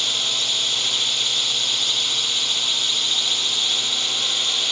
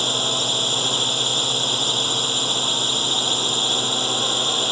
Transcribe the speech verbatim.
(no speech)